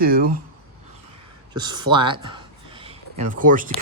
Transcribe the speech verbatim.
two, just flat. And of course, to